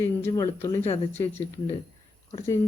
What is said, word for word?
ഇഞ്ചും വെളുത്തുള്ളിയും ചതച്ച് വെച്ചിട്ടുണ്ട്. കുറച്ച് ഇഞ്ചി